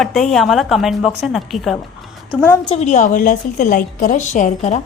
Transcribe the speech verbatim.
वाटतं हे आम्हाला कमेंट बॉक्समध्ये नक्की कळवा। तुम्हाला आमचा व्हिडिओ आवडला असेल तर लाईक करा, शेअर करा